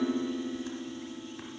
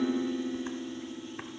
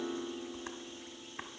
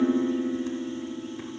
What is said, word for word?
(no speech)